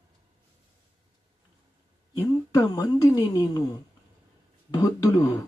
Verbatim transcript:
ఇంతమందిని నేను బౌద్ధులు